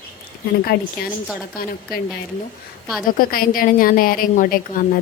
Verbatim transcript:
എനിക്ക് അടിക്കാനും തുടക്കാനും ഒക്കെ ഉണ്ടായിരുന്നു. അപ്പോൾ അതൊക്കെ കഴിഞ്ഞിട്ടാണ് ഞാൻ നേരെ ഇങ്ങോട്ടേക്ക് വന്നത്.